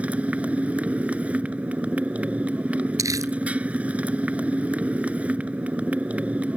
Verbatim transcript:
(no speech)